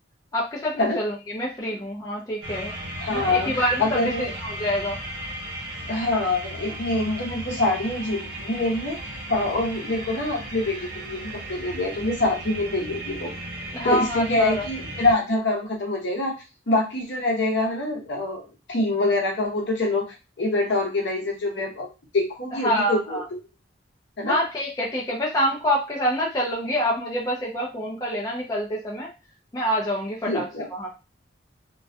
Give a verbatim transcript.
आपके साथ है मैं ना। चलूंगी, मैं फ्री हूँ। हाँ ठीक है, एक ही हाँ बार में सब अगर, डिसीजन हो जाएगा। हाँ इतनी मतलब मेरे को साड़ी और ज्वेलरी भी लेनी है। हाँ और मेरे को ना अपने बेटे के लिए भी कपड़े लेने हैं, तो मैं साथ ही में ले लूंगी वो। तो हाँ इससे हाँ क्या है सारा। कि मेरा आधा काम खत्म हो जाएगा। बाकी जो रह जाएगा है ना, थीम वगैरह का, वो तो चलो इवेंट ऑर्गेनाइजर जो मैं अब देखूंगी उन्हीं हाँ को बोल हाँ दूँ, है ना। हाँ ठीक है ठीक है, मैं शाम को आपके साथ ना चलूंगी, आप मुझे बस एक बार फोन कर लेना निकलते समय, मैं आ जाऊंगी फटाक ठीक से है। वहां।